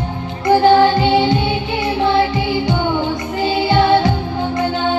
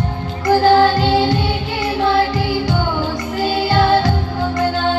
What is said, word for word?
खुदा ने लेके माटी तो उससे यार बना